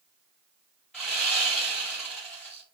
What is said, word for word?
(no speech)